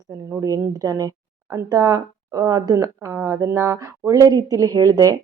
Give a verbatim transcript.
ನೋಡು ಹೆಂಗಿದ್ದಾನೆ ಅಂತ ಅದನ್ನು ಅದನ್ನು ಒಳ್ಳೆ ರೀತಿಲಿ ಹೇಳಿದೆ.